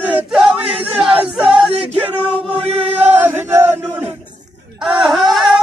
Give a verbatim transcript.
التاويذ العزالي كانوا بويا فنانون.